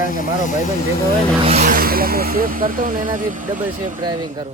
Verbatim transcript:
કારણ કે મારો ભાઈબંધ ભેગો હોય ને એટલે હું સેફ કરતો ને એનાથી ડબલ સેફ ડ્રાઇવિંગ કરું.